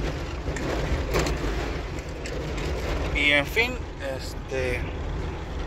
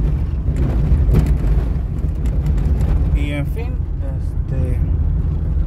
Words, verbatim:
Y en fin, este